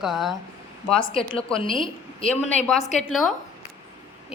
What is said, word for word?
ఒక బాస్కెట్లో కొన్ని ఏమున్నాయి బాస్కెట్లో